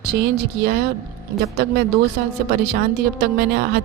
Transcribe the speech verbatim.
Change किया है। जब तक मैं दो साल से परेशान थी, जब तक मैंने